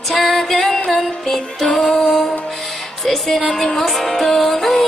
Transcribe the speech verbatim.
작은 눈빛도 쓸쓸한 네 모습도